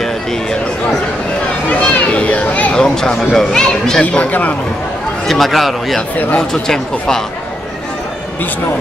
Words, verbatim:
The, uh, the, uh, a long time ago. Di Magrano. Di Magrano, yeah, molto tempo fa. Vicino.